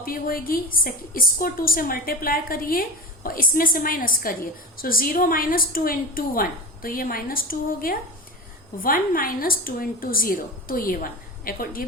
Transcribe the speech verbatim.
Copy होगी, इसको to से मल्टीप्लाई करिए और इसमें से माइनस करिए, so zero minus two into one, तो ये माइनस टू हो गया, one minus two into zero, तो ये वन। ये